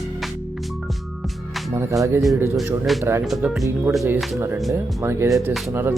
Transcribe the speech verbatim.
మనకు అలాగే వీడియో చూడండి, ట్రాక్టర్తో క్లీన్ కూడా చేయిస్తున్నారండి. మనకి ఏదైతే ఇస్తున్నారో